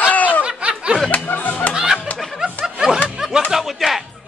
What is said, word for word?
Oh! what, what's up with that?